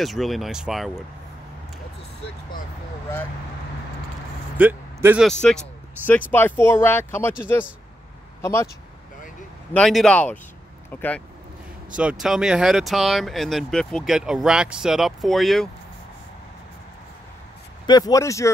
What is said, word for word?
It's really nice firewood. That's a six by four rack. This, this is a six six by four rack. How much is this? How much? Ninety. Ninety dollars. Okay. So tell me ahead of time, and then Biff will get a rack set up for you. Biff, what is your